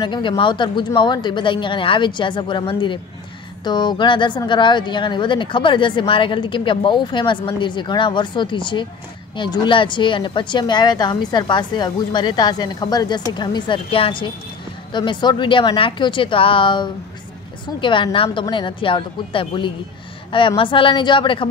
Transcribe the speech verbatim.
કેમ કે માવતર ભુજમાં હોય ને તો એ બધા અહીંયા કને આવે જ છે આશાપુરા મંદિરે, તો ઘણા દર્શન કરવા આવે તો અહીંયા કને બધાને ખબર જ હશે મારા ખ્યાલથી, કેમ કે બહુ ફેમસ મંદિર છે, ઘણા વર્ષોથી છે, અહીંયા ઝૂલા છે. અને પછી અમે આવ્યા હતા હમીસર પાસે, ભુજમાં રહેતા હશે અને ખબર જ હશે કે હમીસર ક્યાં છે, તો મેં શોર્ટ વિડીયોમાં નાખ્યો છે. તો આ શું કહેવાય નામ તો મને નથી આવડતું, પૂછતા ભૂલી ગઈ. હવે આ મસાલાની જો આપણે ખબર